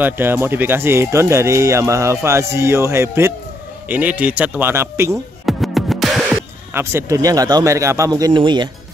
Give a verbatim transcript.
Ada modifikasi hedon dari Yamaha Fazio Hybrid. Ini dicat warna pink. Upside downnya nggak tahu merek apa, mungkin Nui ya.